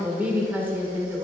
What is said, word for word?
Will be because he has been